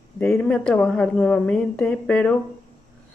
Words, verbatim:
de irme a trabajar nuevamente, pero